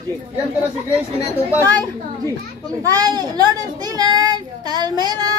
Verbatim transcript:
Yan tara si Grace, Inetubas. Kay Lawrence Taylor, kay Almera.